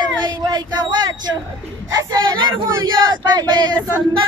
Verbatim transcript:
Wey, wey, caguacho, es el orgullo del son